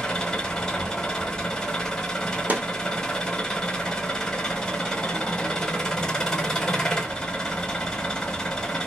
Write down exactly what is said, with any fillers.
(no speech)